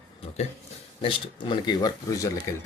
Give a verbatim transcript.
okay, next మనకి work ప్రొసీజర్లోకి వెళ్తే